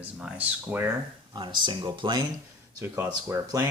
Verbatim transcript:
This is my square on a single plane, so we call it square plane.